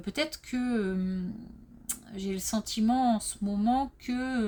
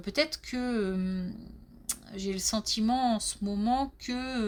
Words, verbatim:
Peut-être que euh, j'ai le sentiment en ce moment que